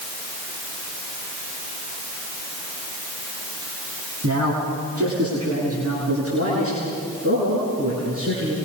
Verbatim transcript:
Now, just as the train is done with its widest, oh, we're inserting